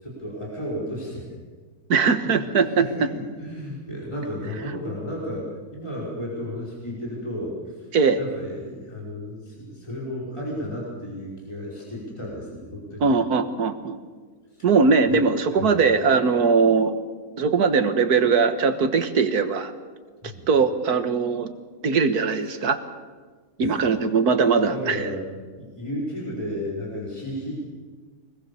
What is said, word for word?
ちょっと赤を落として、えなんかどうかな、なんか今こうやってお話聞いてると、なんか、ええ。えあの、そそれもありだなっていう気がしてきたんですね、本当に。うんうんうんうん。もうね、でもそこまで、あの、そこまでのレベルがちゃんとできていれば、きっと、あの、できるんじゃないですか。今からでもまだまだ。なんか YouTube でなんか シージー